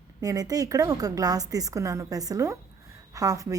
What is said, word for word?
నేనైతే ఇక్కడ ఒక గ్లాస్ తీసుకున్నాను పెసలు, హాఫ్